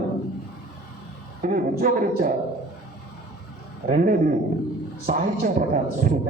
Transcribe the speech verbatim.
ఇది ఉద్యోగరీత్యా. రెండోది సాహిత్యం ప్రకారం చూసుకుంటే